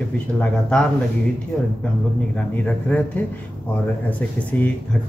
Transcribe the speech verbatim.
के पीछे लगातार लगी हुई थी और इन पर हम लोग निगरानी रख रहे थे और ऐसे किसी घटना